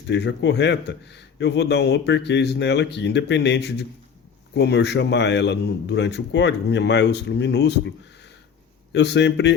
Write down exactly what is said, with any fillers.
esteja correta, eu vou dar um uppercase nela aqui, independente de como eu chamar ela no, durante o código, minha maiúsculo, minúsculo, eu sempre